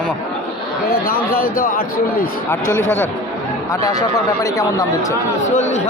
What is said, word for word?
দাম চাই তো আটচল্লিশ আটচল্লিশ হাজার। হাটে আসার পর ব্যাপারী কেমন দাম দিচ্ছে? চল্লিশ